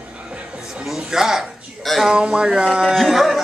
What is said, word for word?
Smooth guy. Hey. Oh my God. You heard